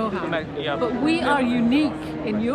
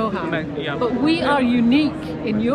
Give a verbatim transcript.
But we are unique in Europe.